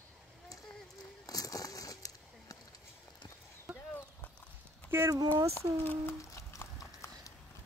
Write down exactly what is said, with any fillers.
¡Qué hermoso!